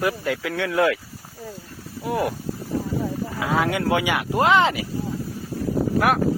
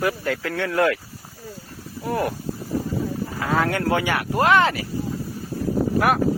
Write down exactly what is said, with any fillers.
ปึ๊บได้เป็นเงินเลยโอ้หาเงินบ่ยากตัวนี่เนาะ